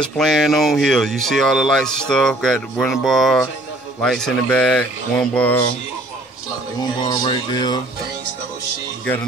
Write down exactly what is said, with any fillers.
Just playing on here. You see all the lights and stuff. Got the one bar, lights in the back, one bar, one bar right there. You got